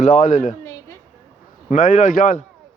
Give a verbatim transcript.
Laleli. Neydi? Meyra gel.